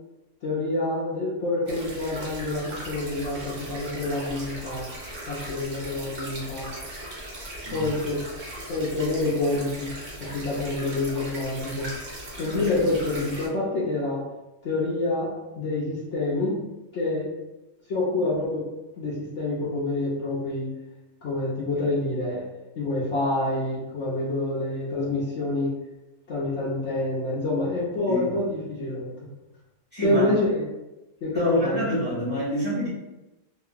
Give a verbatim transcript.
teoria del power che non può fare la tecnologia per la vita, la vita, poi ottenere i buoni applicatamente l'informatico. Quindi è questo, una parte che era teoria dei sistemi, che si occupa proprio dei sistemi proprio veri e propri, come ti potrei dire i wifi, come avvengono le trasmissioni tramite antenne, insomma è un po', un po' difficile. Sì, ma, invece che, che però una domanda, ma gli esami di